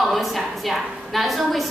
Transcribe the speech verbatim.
我们想一下，男生会